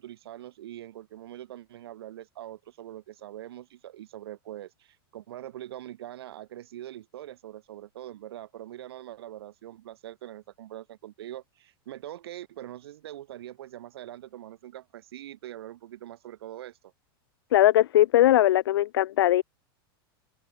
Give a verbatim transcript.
culturizarnos y en cualquier momento también hablarles a otros sobre lo que sabemos y, so, y sobre pues cómo la República Dominicana ha crecido en la historia, sobre, sobre todo, en verdad. Pero mira, Norma, la verdad ha sido un placer tener esta conversación contigo. Me tengo que ir, pero no sé si te gustaría pues ya más adelante tomarnos un cafecito y hablar un poquito más sobre todo esto. Claro que sí, pero la verdad que me encantaría.